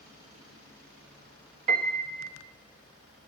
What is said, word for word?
(no speech)